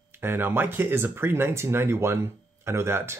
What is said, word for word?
And uh, my kit is a pre nineteen ninety-one. I know that